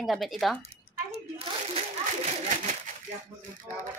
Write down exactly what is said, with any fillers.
Gamit ito?